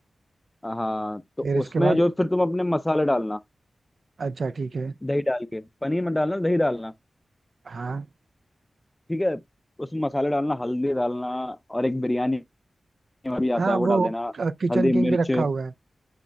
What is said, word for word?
हाँ, तो फिर इसके उसमें बाद? जो फिर तुम अपने मसाले डालना। अच्छा ठीक है। दही डाल के, पनीर मत डालना, दही डालना। हाँ। ठीक है। उसमें मसाले डालना, हल्दी डालना, और एक बिरयानी में भी आता हाँ है वो वो डाल देना। किचन हल्दी किंग भी मिर्च। रखा हुआ है।